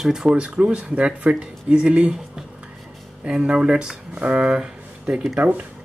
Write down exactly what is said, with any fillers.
with four screws that fit easily. And now let's uh, take it out.